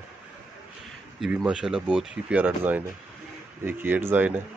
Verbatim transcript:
ये भी माशाल्लाह बहुत ही प्यारा डिज़ाइन है। एक ये डिज़ाइन है,